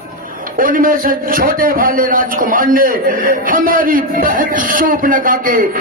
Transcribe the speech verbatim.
उनमें से छोटे भाले राजकुमार ने हमारी बहन शूर्पणखा के